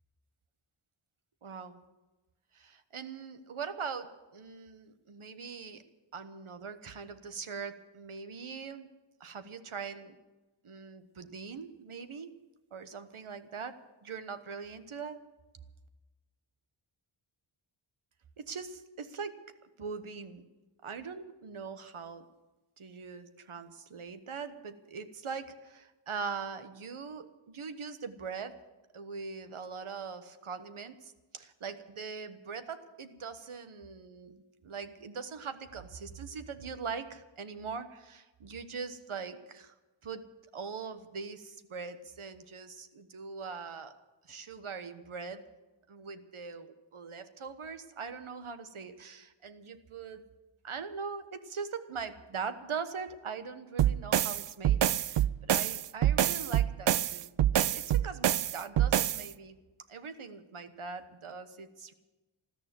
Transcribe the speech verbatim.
Wow. And what about mm, maybe another kind of dessert? Maybe have you tried mm, pudding, maybe, or something like that? You're not really into that? It's just, it's like pudding. I don't know how do you translate that, but it's like uh, you you use the bread with a lot of condiments. Like the bread that it doesn't like it doesn't have the consistency that you like anymore. You just like put all of these breads and just do a sugary bread with the leftovers. I don't know how to say it. And you put, I don't know, it's just that my dad does it. I don't really know how it's made, but I, I really like that too. It's because my dad does it, maybe. Everything that my dad does, it's